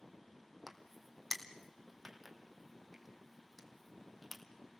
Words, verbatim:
(no speech)